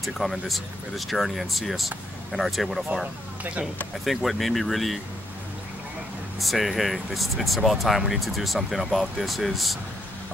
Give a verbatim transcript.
to come in this in this journey and see us in our table to farm. Okay. I think what made me really say, hey, it's, it's about time we need to do something about this is